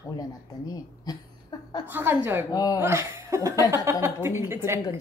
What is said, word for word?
올려놨더니 화간 줄 알고 어, 올려놨더니 본인이 그런 건